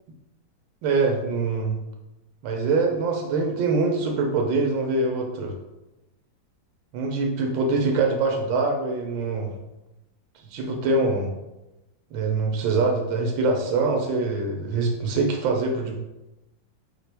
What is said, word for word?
É, hum, mas é, nossa, tem, tem muitos superpoderes, vamos ver outro. Um de p- poder ficar debaixo d'água e não, tipo, ter um, é, não precisar da respiração, você, res- não sei o que fazer,